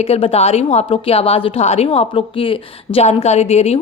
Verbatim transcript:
लेकर बता रही हूँ, आप लोग की आवाज़ उठा रही हूँ, आप लोग की जानकारी दे रही हूँ।